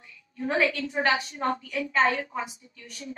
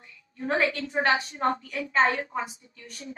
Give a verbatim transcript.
you know, like introduction of the entire constitution